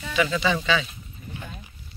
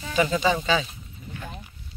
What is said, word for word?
Trần khăn tay một cây.